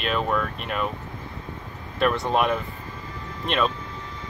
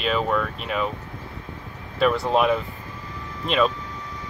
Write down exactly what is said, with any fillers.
video where, you know, there was a lot of, you know,